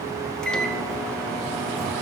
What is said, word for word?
(no speech)